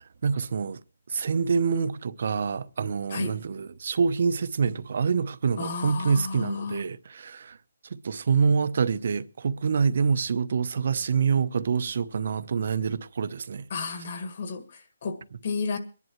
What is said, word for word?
なんかその、宣伝文句とか、あの、はい。なんていうの、商品説明とか、ああいうの書くのが本当に好きなのあで、ちょっとそのあたりで国内でも仕事を探してみようかどうしようかなと悩んでるところですね。あ、ああ、なるほど。コピーラ